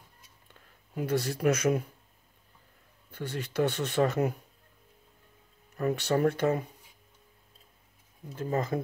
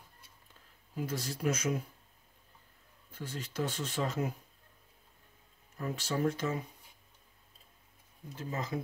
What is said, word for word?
Und da sieht man schon, dass sich da so Sachen angesammelt haben. Und die machen